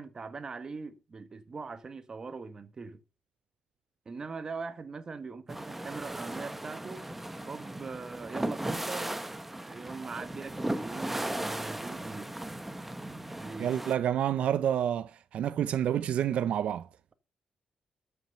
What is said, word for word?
تعبان عليه بالاسبوع عشان يصوره ويمنتجه. انما ده واحد مثلا بيقوم فاتح الكاميرا الاماميه بتاعته، هوب آه، يلا بص، يقوم معدي لك يلا يا جماعة النهاردة هناكل سندوتش زنجر مع بعض.